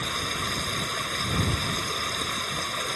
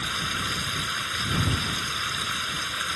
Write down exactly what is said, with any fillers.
(no speech)